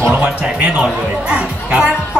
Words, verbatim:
ของรางวัลแจกแน่นอนเลยครับ